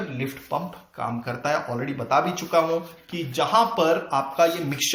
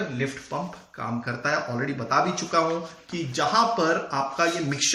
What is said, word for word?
Lift pump काम करता है। ऑलरेडी बता भी चुका हूं कि जहां पर आपका ये मिक्सचर